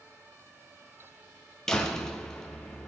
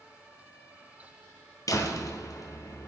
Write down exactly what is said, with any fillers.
(no speech)